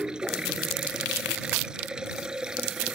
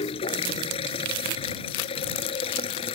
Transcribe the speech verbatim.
(no speech)